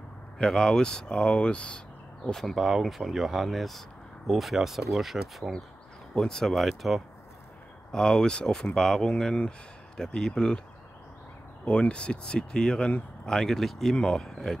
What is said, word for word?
heraus aus Offenbarung von Johannes, Rufe aus der Urschöpfung und so weiter, aus Offenbarungen der Bibel, und sie zitieren eigentlich immer